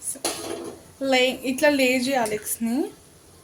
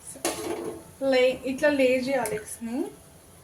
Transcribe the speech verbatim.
లే ఇట్లా లే చేయాలి ఎగ్స్ని.